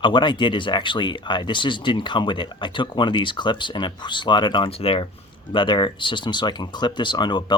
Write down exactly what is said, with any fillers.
uh, what I did is actually, uh, this is didn't come with it. I took one of these clips and I slotted onto their leather system so I can clip this onto a belt